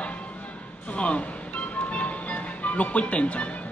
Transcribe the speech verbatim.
这个肉桂된장